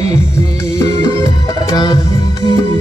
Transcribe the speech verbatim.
जी